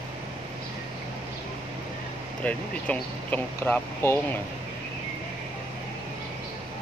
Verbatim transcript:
Trời đi trong trong crap pong à.